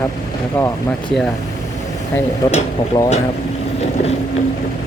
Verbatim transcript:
ครับแล้วก็มาเคลียร์ให้รถหกล้อนะครับ